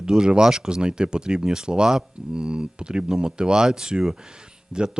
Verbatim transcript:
Дуже важко знайти потрібні слова, потрібну мотивацію для того,